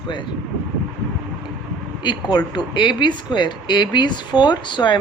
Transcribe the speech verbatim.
square equal to A B square. A B is four, so I am